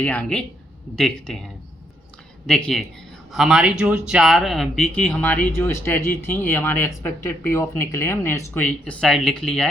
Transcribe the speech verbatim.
आगे देखते हैं। देखिए हमारी जो चार बी की हमारी जो स्ट्रेटजी थी ये हमारे एक्सपेक्टेड पे ऑफ निकले, हमने इसको इस साइड लिख लिया है।